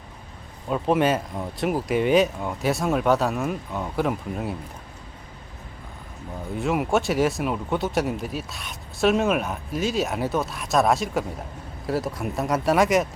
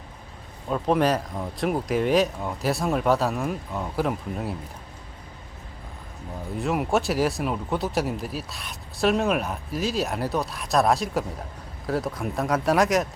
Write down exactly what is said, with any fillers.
올 봄에 어, 전국 대회에 어, 대상을 받아는 어, 그런 품종입니다. 어, 뭐 요즘 꽃에 대해서는 우리 구독자님들이 다 설명을 아, 일일이 안 해도 다 잘 아실 겁니다. 그래도 간단간단하게